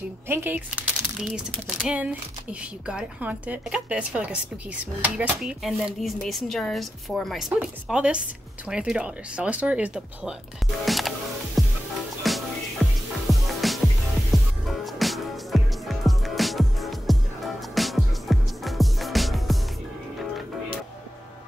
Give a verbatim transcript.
do pancakes, these to put them in if you got it haunted. I got this for like a spooky smoothie recipe, and then these mason jars for my smoothies. All this twenty-three dollars. Dollar store is the plug.